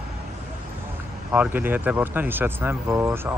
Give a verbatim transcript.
Հարգելի հետևորդներ, հիշեցնեմ, որ